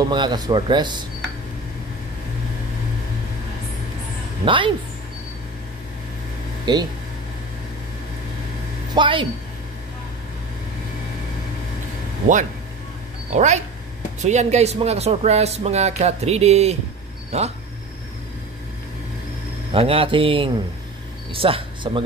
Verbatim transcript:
Mga ka-Swartress, ninth. Okay, five, one. Alright, so yan guys mga ka-Swartress, mga ka three D, ha? Ang ating isa sa mga